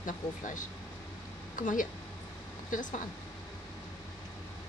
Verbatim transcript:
nach Rohfleisch. Guck mal hier. Guck dir das mal an.